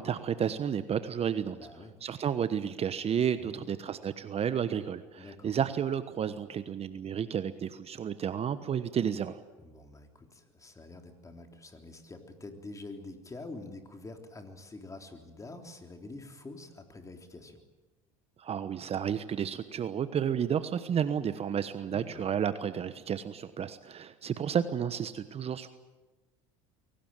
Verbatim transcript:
L'interprétation n'est pas toujours évidente. Ah oui, Certains voient des villes cachées, d'autres des traces naturelles ou agricoles. d'accord. Les archéologues croisent donc les données numériques avec des fouilles sur le terrain pour éviter les erreurs. Bon, bah écoute, ça a l'air d'être pas mal tout ça. Mais est-ce qu'il y a peut-être déjà eu des cas où une découverte annoncée grâce au lidar s'est révélée fausse après vérification? Ah oui, ça arrive que des structures repérées au leader soient finalement des formations naturelles après vérification sur place. C'est pour ça qu'on insiste toujours sur